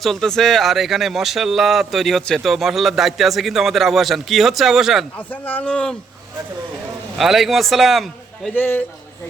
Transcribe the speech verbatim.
চলতেছে আর এখানে মশলা তৈরি হচ্ছে। তো মশলার দায়িত্বে আছে কিন্তু আমাদের আবু হাসান। কি হচ্ছে আবু হাসান? আসসালামু আলাইকুম। ওয়ালাইকুম আসসালাম। এই যে